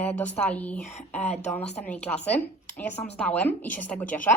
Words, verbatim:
dostali do następnej klasy. Ja sam zdałem i się z tego cieszę.